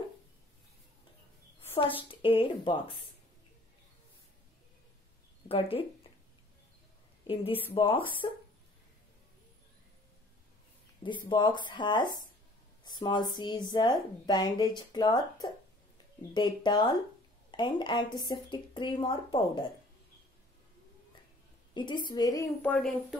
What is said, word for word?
first aid box. Got it? In this box, this box has small scissor, bandage cloth, Dettol and antiseptic cream or powder. It is very important to